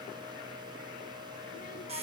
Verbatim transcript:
(no speech)